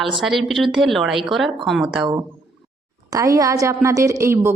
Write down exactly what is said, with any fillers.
আলসারের বিরুদ্ধে লড়াই করার ক্ষমতাও। তাই আজ আপনাদের এই